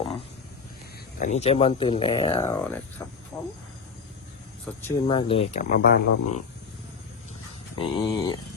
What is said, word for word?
ผมตอนนี้ใจบอลตื่นแล้วนะครับผมสดชื่นมากเลยกลับมาบ้านรอบนี้นี่